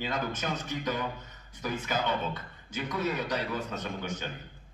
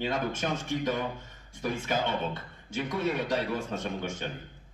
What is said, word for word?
nie nabył książki, to stoiska obok. Dziękuję i oddaję głos naszemu gościowi.